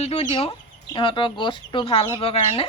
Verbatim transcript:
টো দিওঁ ইহঁতৰ গ্ৰোথটো ভাল হ'বৰ কাৰণে